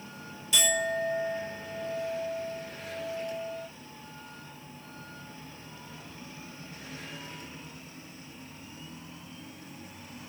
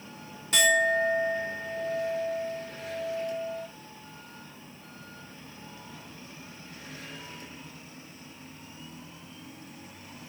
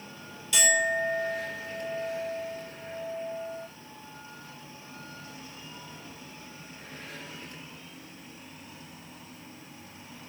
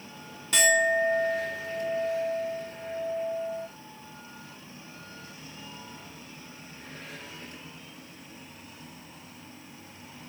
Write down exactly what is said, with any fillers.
(no speech)